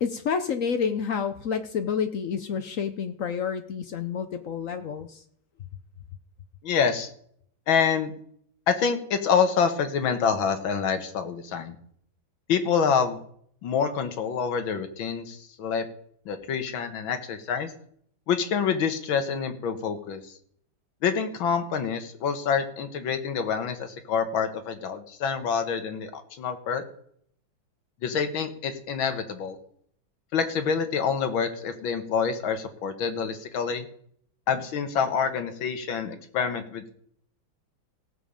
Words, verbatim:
It's fascinating how flexibility is reshaping priorities on multiple levels. Yes, and I think it's also affecting mental health and lifestyle design. People have more control over their routines, sleep, nutrition, and exercise, which can reduce stress and improve focus. Do you think companies will start integrating the wellness as a core part of a job design rather than the optional perk? Because I think it's inevitable. Flexibility only works if the employees are supported holistically. I've seen some organizations experiment with